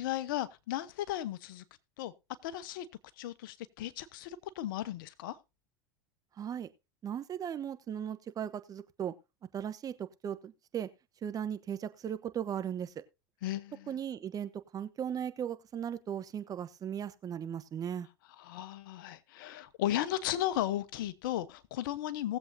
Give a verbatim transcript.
違いが何世代も続くと、新しい特徴として定着することもあるんですか？はい。何世代も角の違いが続くと、新しい特徴として集団に定着することがあるんです。へ特え。に遺伝と環境の影響が重なると進化が進みやすくなりますね。はい。親の角が大きいと、子供にも